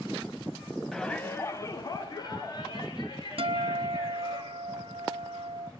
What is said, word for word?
(no speech)